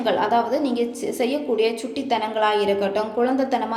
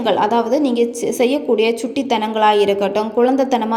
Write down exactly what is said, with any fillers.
அதாவது நீங்கள் செய்யக்கூடிய சுட்டித்தனங்களாக இருக்கட்டும், குழந்தைத்தனமாக